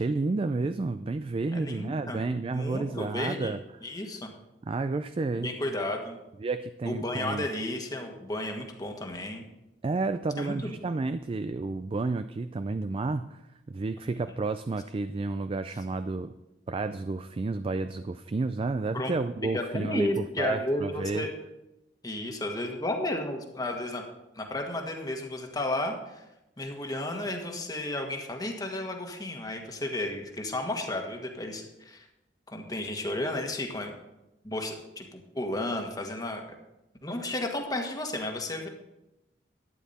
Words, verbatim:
Que linda mesmo, bem É verde, né? linda, Bem, bem muito verde. arborizada. Isso, Ah, bem gostei. cuidado. Vi aqui O tem, banho é uma tem... delícia, o banho é muito bom também. É, eu estava É olhando muito. justamente o banho aqui também do mar. Vi que fica próximo aqui de um lugar chamado Praia dos Golfinhos, Baía dos Golfinhos, né? Deve ter algum Pronto, fica até golfinho ali isso, por porque às perto para vezes ver. você. Isso, às vezes lá mesmo, às vezes na, na Praia do Madeiro mesmo, você tá lá mergulhando, aí você, alguém fala, eita, olha lá, golfinho. Aí você vê, eles, eles são amostrados, viu? Depois, quando tem gente olhando, eles ficam, aí, mostra, tipo, pulando, fazendo a... Não chega tão perto de você, mas você vê.